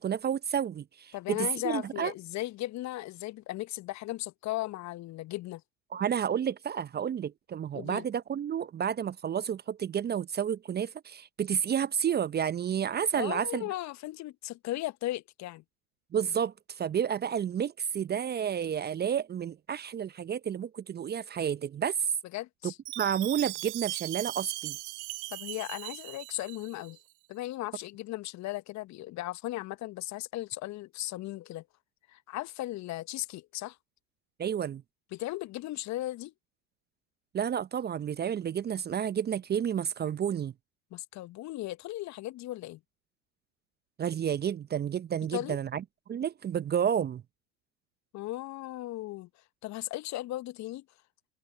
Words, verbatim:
كنافه وتسوي. طب انا عايزه بتسيبها اعرف هي بقى. ازاي جبنه، ازاي بيبقى ميكسد بقى حاجه مسكره مع الجبنه؟ وانا هقول لك بقى، هقول لك ما هو بعد قولي. ده كله، بعد ما تخلصي وتحطي الجبنه وتسوي الكنافه، بتسقيها بسيرب يعني عسل عسل. اه، فانتي بتسكريها بطريقتك يعني. بالظبط. فبيبقى بقى الميكس ده يا آلاء من احلى الحاجات اللي ممكن تدوقيها في حياتك، بس بجد؟ تكون معموله بجبنه مشلله اصلي. طب هي انا عايزه اسالك سؤال مهم قوي، بما اني ما اعرفش ايه الجبنه المشلله كده، بي- بيعرفوني عامه، بس عايز اسال سؤال في الصميم كده. عارفه التشيز كيك صح؟ ايوه. بيتعمل بالجبنه المشلله دي؟ لا لا طبعا بيتعمل بجبنه اسمها جبنه كريمي ماسكربوني. مسكربوني؟ هي ايطالي الحاجات دي ولا ايه؟ غاليه جدا جدا ايطالي؟ جدا، انا عايزه اقول لك بالجرام. اه. طب هسالك سؤال برضو تاني.